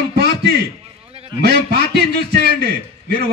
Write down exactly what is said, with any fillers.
Party మేము పార్టీని చూసి చేయండి. మీరు